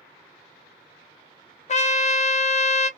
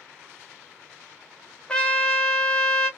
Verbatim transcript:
(no speech)